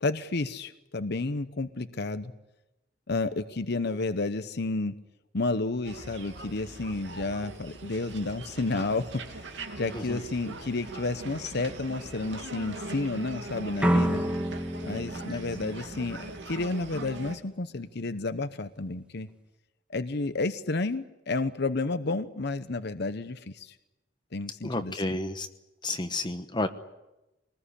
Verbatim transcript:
Tá difícil, tá bem complicado. Hã, eu queria na verdade, assim, uma luz, sabe, eu queria, assim, já falei: "Deus me dá um sinal", já quis, Uhum. assim, queria que tivesse uma seta mostrando, assim, sim ou não, sabe, na vida. Mas na verdade, assim, queria na verdade mais que um conselho, queria desabafar também, porque é de é estranho, é um problema bom, mas na verdade é difícil. Tem me sentido Ok, assim. s sim, sim. Olha